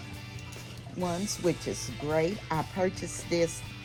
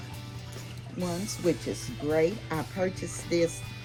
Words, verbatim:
ones, which is great. I purchased this